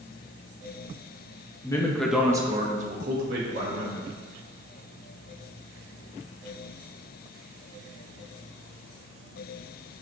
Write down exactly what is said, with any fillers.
Mimic Adonis gardens were cultivated by women.